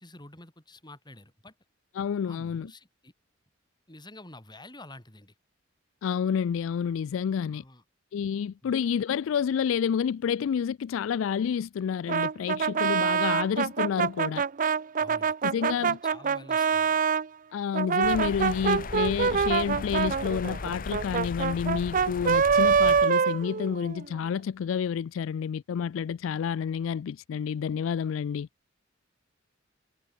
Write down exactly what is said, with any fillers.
చేసి రోడ్డు మీదకొచ్చేసి మాట్లాడారు. బట్ అవును. ఆ అవును. మ్యూజిక్‌కి నిజంగా ఉన్న వాల్యూ అలాంటిదండి. అవునండి. అవును. నిజంగానే. ఆ! ఈ ఇప్పుడు హ్మ్. ఇదివరకు రోజుల్లో లేదేమో గానీ, ఇప్పుడైతే మ్యూజిక్‌కి చాలా వాల్యూ ఇస్తున్నారండి. ప్రేక్షకులు బాగా ఆదరిస్తున్నారు కూడా. అవునండి. నిజంగా ఇప్పట్లో చాలా వాల్యూ ఇస్తున్నారండి. ఆ! నిజంగా మీరు ఈ ప్లే షేర్డ్ ప్లే లిస్ట్‌లో ఉన్న పాటలు కానివ్వండి, మీకు నచ్చిన పాటలు, సంగీతం గురించి చాలా చక్కగా వివరించారండి. మీతో మాట్లాడడం చాలా ఆనందంగా అనిపించిందండి. ధన్యవాదములండి.